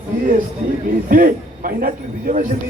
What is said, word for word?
C S T, B C, minority reservation